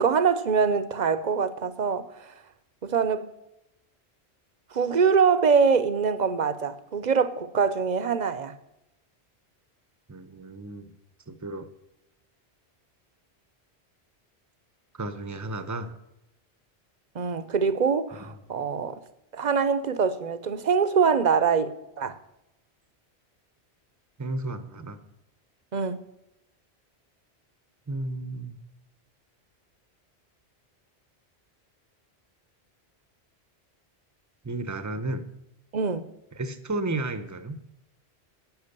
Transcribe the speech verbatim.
이거 하나 주면은 다 알 것 같아서 우선은 북유럽에 있는 건 맞아. 북유럽 국가 중에 하나야. 음, 북유럽 국가 중에 하나다. 음, 그리고 음, 어, 하나 힌트 더 주면 좀 생소한 나라다. 생소한 나라. 음, 음, 이 나라는 음. 에스토니아인가요?